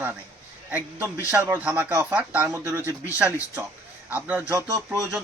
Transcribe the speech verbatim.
নেই, একদম বিশাল বড় ধামাকা অফার, তার মধ্যে রয়েছে বিশাল স্টক। আপনার যত প্রয়োজন